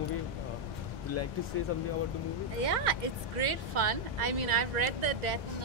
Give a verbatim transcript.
movie. Uh, would you like to say something about the movie? Yeah, it's great fun. I mean, I've read the Death